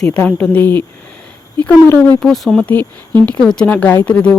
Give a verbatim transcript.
సీత అంటుంది. ఇక మరోవైపు సుమతి ఇంటికి వచ్చిన గాయత్రీదేవి